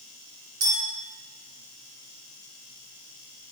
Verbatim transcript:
(no speech)